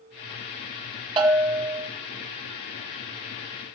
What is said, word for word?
(no speech)